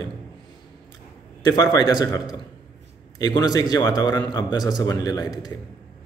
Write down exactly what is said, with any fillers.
ते फार फायद्याचं ठरतं. एकूणच एक जे वातावरण अभ्यासाचं बनलेलं आहे तिथे